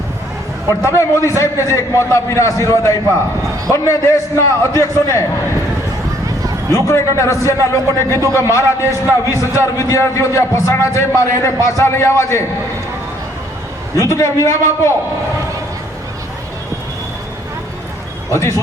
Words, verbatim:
પણ તમે મોદી સાહેબને જે એક મત આપીને આશીર્વાદ આપ્યા, બંને દેશના અધ્યક્ષોને યુક્રેન અને રશિયાના લોકોને કીધું કે મારા દેશના વીસ હજાર વિદ્યાર્થીઓ ત્યાં ફસાણા છે, મારે એને પાછા લઈ આવવા છે, યુદ્ધને વિરામ આપો. હજી